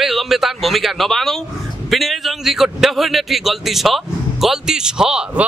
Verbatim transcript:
संविधान भूमिका नमानौ विनय जंगजी को डेफिनेटली गल्ती छ गल्ती छ